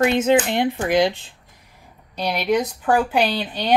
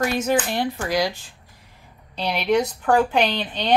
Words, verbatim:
freezer and fridge. And it is propane